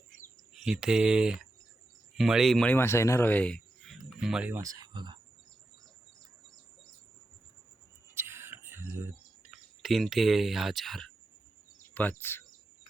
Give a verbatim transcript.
इथे मळी मळी मासा आहे ना रवे, मळी मासा आहे बघा. चार तीन ते हा चार पाच